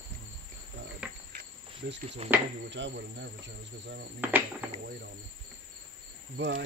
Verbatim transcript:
uh, biscuits on Vega, which I would have never chose because I don't need that kind of weight on me. But